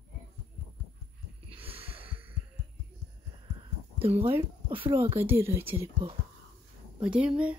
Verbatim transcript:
דמורים אפילו אגדי לא יצא לי פה. מדהים?